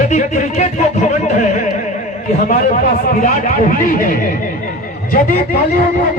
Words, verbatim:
यदि क्रिकेट को घमंड है कि हमारे पास विराट कोहली है, यदि बॉलीवुड